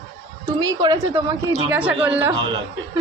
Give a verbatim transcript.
তুমিই করেছো, তোমাকেই জিজ্ঞাসা করলাম।